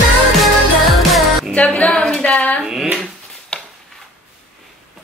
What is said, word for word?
자, 밀어넣습니다. 음.